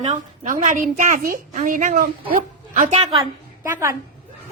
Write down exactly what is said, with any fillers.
น้องน้องนารินจ้าสิน้องนารินนั่งลงปุ๊บเอาจ้าก่อนจ้าก่อน